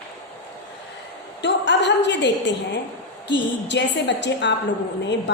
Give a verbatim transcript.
तो अब हम ये देखते हैं कि जैसे बच्चे आप लोगों ने